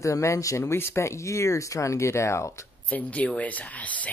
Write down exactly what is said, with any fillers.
The mansion, we spent years trying to get out. Then do as I say.